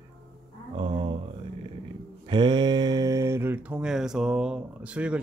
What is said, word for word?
어, 배를 통해서 수익을